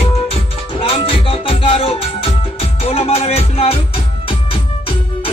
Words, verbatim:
రామ్జీ గౌతమ్ గారు పూలమాల వేస్తున్నారు.